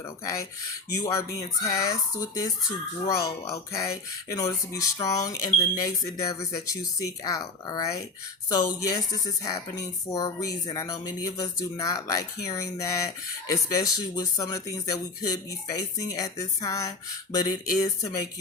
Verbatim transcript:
okay? You are being tasked with this to grow, okay? In order to be strong in the next endeavors that you seek out, all right? So yes, this is happening for a reason. I know many of us do not like hearing that, especially with some of the things that we could be facing at this time, but it is to make you